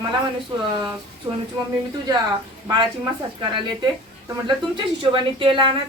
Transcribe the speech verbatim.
मला म्हणे सोनूची मम्मी मी तुझ्या बाळाची मसाज करायला येते, तर म्हटलं तुमच्या हिशोबाने तेल आणा,